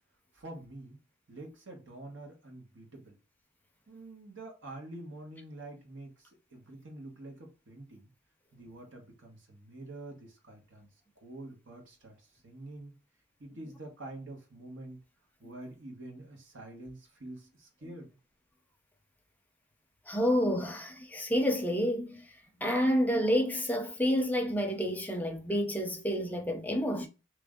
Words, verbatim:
For me, lakes at dawn are unbeatable. Mm, The early morning light makes everything look like a painting. The water becomes a mirror, the sky turns gold, birds start singing. It is the kind of moment where even a silence feels scared. Oh, seriously? And the lakes uh, feels like meditation, like beaches feels like an emotion.